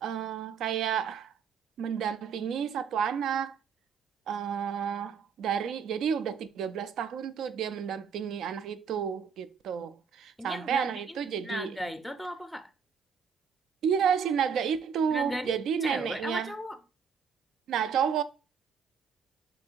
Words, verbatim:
eh, kayak mendampingi satu anak eh, dari jadi udah tiga belas tahun tuh dia mendampingi anak itu gitu. Ini yang Sampai anak itu dampingin jadi naga itu atau apa, Kak? iya si naga itu. Naga Jadi cewek apa neneknya cowok? nah cowok